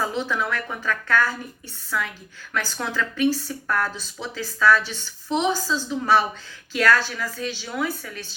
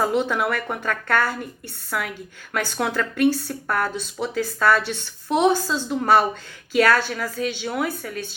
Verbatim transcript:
A luta não é contra carne e sangue, mas contra principados, potestades, forças do mal que agem nas regiões celestiais.